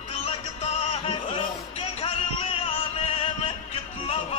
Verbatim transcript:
लगता है